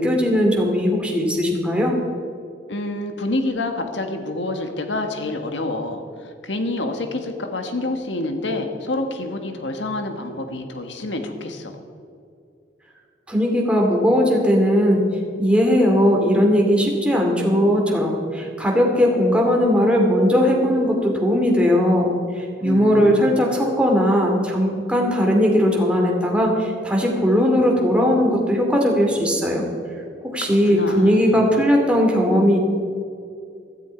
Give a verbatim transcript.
느껴지는 점이 혹시 있으신가요? 음, 분위기가 갑자기 무거워질 때가 제일 어려워. 괜히 어색해질까 봐 신경 쓰이는데 서로 기분이 덜 상하는 방법이 더 있으면 좋겠어. 분위기가 무거워질 때는 "이해해요. 이런 얘기 쉽지 않죠."처럼 가볍게 공감하는 말을 먼저 해 보는 것도 도움이 돼요. 유머를 음, 살짝 섞거나 잠깐 다른 얘기로 전환했다가 다시 본론으로 돌아오는 것도 효과적일 수 있어요. 혹시 그렇구나. 분위기가 풀렸던 경험이